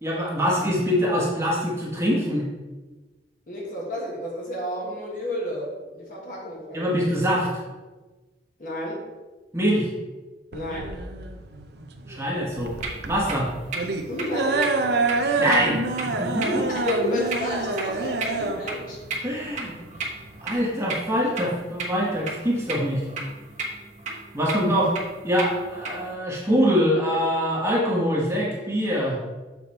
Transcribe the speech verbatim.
Ja, wa was ist bitte aus Plastik zu trinken? Nix aus Plastik, das ist ja auch nur die Hülle, die Verpackung Ja, aber bist du Saft? Nein. Milch? Nein. Schrei nicht so. Wasser? Nein. Nein. Alter Falter, Walter, das gibt's doch nicht. Was kommt noch? Ja, äh, Sprudel, äh, Alkohol, Sekt, Bier.